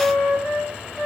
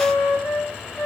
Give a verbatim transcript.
(no speech)